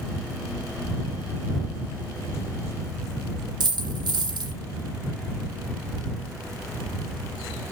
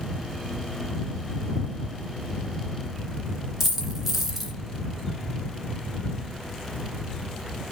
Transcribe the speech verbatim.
(no speech)